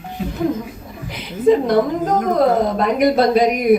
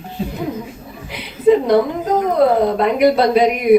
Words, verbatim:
sir ನಮ್ದು bangle ಬಂಗಾರಿ